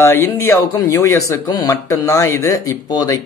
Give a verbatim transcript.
இந்தியாவுக்கும் யூஎஸ்க்கும் மட்டும்தான் இது இப்போதைக்கு